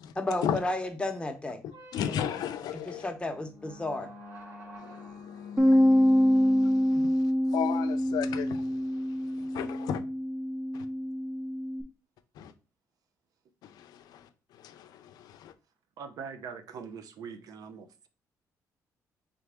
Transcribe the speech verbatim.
about what I had done that day. I just thought that was bizarre. Hold on a second. My bag got to come this week, and I'm